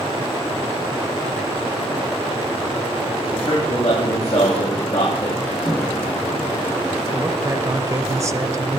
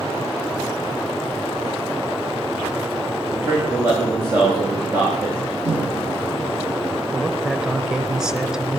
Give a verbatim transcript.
Church will level themselves with the prophet. What that dog gave and said to me.